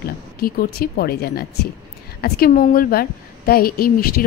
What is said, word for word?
কি করছি পরে জানাচ্ছি। আজকে মঙ্গলবার, তাই এই মিষ্টির